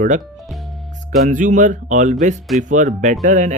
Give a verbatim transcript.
product. Consumer always prefer better and